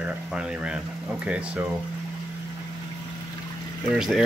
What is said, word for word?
Finally ran. Okay, so there's the air.